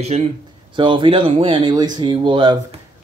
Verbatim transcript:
So if he doesn't win, at least he will have